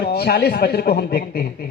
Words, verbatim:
छियालीस वज्र को हम देखते हैं।